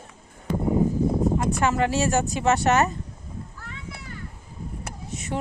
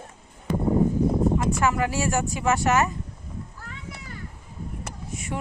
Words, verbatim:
আচ্ছা আমরা নিয়ে যাচ্ছি বাসায়।